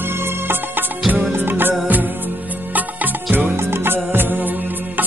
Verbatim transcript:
চললাম চললাম